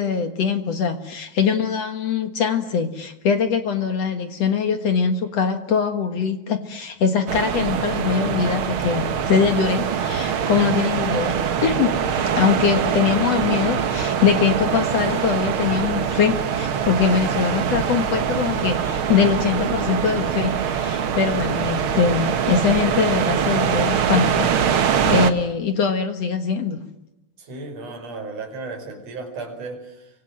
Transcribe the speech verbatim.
de tiempo, o sea, ellos no dan chance. Fíjate que cuando las elecciones ellos tenían sus caras todas burlistas, esas caras que nunca les voy a olvidar, porque ese día lloré, como no tienen idea. Aunque teníamos el miedo de que esto pasara, todavía teníamos fe, porque Venezuela está compuesto como que del ochenta por ciento de fe. Pero bueno, este, esa gente de verdad se dejó bastante, eh, y todavía lo sigue haciendo. Sí, no, no, la verdad que me sentí bastante